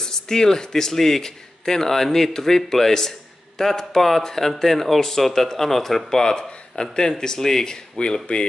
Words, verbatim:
still this leak, then I need to replace that part and then also that another part, and then this leak will be